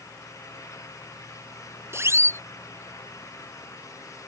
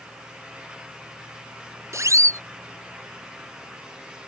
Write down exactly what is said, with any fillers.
(no speech)